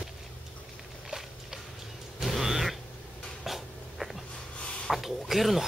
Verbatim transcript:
溶けるの